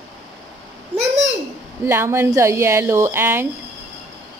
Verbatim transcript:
Lemon. Lemons are yellow and